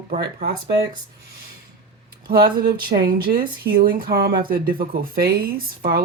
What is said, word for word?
bright prospects, positive changes, healing calm after a difficult phase, follow